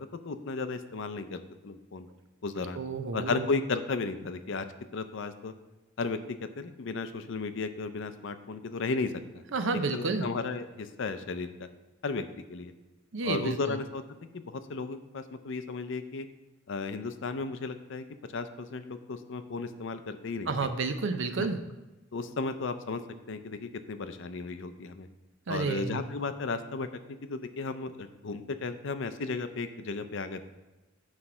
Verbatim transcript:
तो तो उतना ज़्यादा इस्तेमाल नहीं करते थे लोग फ़ोन उस दौरान ओहो! और हर कोई करता भी नहीं था। देखिए आज की तरह तो आज तो हर व्यक्ति कहते हैं ना कि बिना सोशल मीडिया के और बिना स्मार्टफ़ोन के तो रह ही नहीं सकता। हाँ, हाँ, एक तरह से बिल्कुल। हमारा हिस्सा है शरीर का, हर व्यक्ति के लिए। जी, और उस दौरान बिल्कुल। ऐसा होता था कि बहुत से लोगों के पास मतलब ये समझ लीजिए कि अ, हिंदुस्तान में मुझे लगता है कि पचास परसेंट लोग तो उस समय फ़ोन इस्तेमाल करते ही नहीं हाँ, थे। हाँ, बिल्कुल, है ना? बिल्कुल। तो उस समय तो आप समझ सकते हैं कि देखिए कितनी परेशानी हुई होगी हमें। और अरे! जहाँ तक बात है रास्ता भटकने की तो देखिए हम अ, घूमते-टहलते हम ऐसी जगह पे एक जगह पे आ गए थे